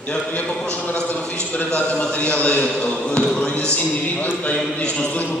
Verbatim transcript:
Дякую. Я попрошу Тараса Тимофійовича передати матеріали в організаційний відділ та юридичну службу